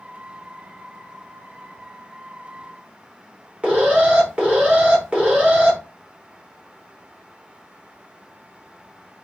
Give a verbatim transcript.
(no speech)